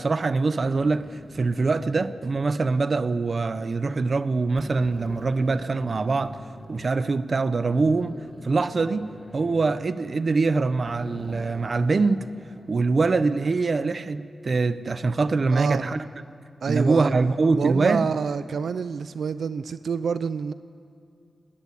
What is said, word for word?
صراحة يعني بُص عايز أقول لك في ال في الوقت ده هم مثلًا بدأوا آه، يروحوا يضربوا مثلًا لمّا الراجل بقى اتخانقوا مع بعض ومش عارف إيه وبتاع وضربوهم، في اللحظة دي هو قد قدر يهرب مع ال مع البنت والولد اللي هي لحقت ت عشان خاطر لمّا هي كانت اه، حالفة إن ايوه. أبوها هيموّت وهم الواد. كمان اللي اسمه ايه ده، نسيت تقول برضو ان